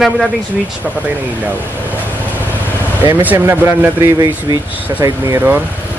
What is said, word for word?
namin nating switch, papatay ng ilaw. M S M na brand na three-way switch sa side mirror.